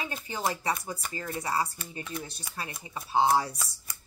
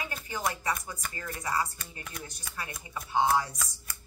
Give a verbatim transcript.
kind of feel like that's what Spirit is asking you to do, is just kind of take a pause